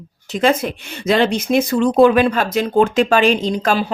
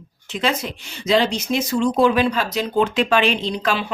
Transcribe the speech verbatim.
ঠিক আছে, যারা বিজনেস শুরু করবেন ভাবছেন করতে পারেন, ইনকাম